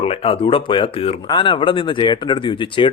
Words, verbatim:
അതൂടെ പോയാൽ തീർന്നു. ഞാൻ അവിടെ നിന്ന് ചേട്ടൻ്റെ അടുത്ത് ചോദിച്ചു, ചേട്ടൻ